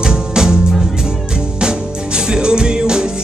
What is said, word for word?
Fill me with